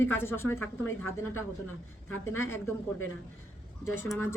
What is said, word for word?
কাছে সবসময় থাকতো তোমরা এই ধার দেনাটা হতো না, ধার দেনা একদম করবে না। জয় সোনা মা।